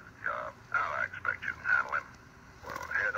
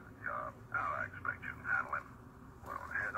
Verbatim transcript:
Job. How I expect you to handle him. Well, head